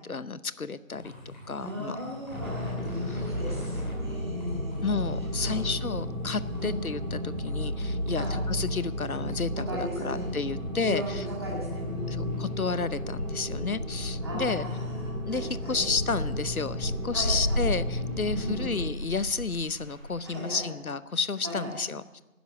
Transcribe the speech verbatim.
あの作れたりとか、まもう最初買ってって言った時に、いや高すぎるから、贅沢だからって言って、そう、断られたんですよね。で、で、引っ越ししたんですよ。引っ越しして、で、古い安いそのコーヒーマシンが故障したんですよ。